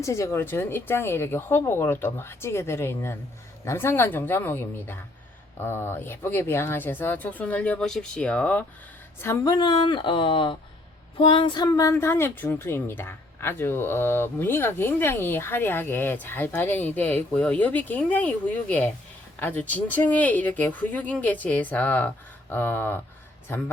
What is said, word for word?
전체적으로 전 입장에 이렇게 호복으로 또 멋지게 들어있는 남산간 종자목입니다. 어, 예쁘게 비양하셔서 촉수 늘려 보십시오. 삼 번은 어, 포항 삼반 단엽 중투입니다. 아주 어, 무늬가 굉장히 화려하게 잘 발현이 되어 있고요. 엽이 굉장히 후육에 아주 진층에 이렇게 후육인 개체에서 어, 삼반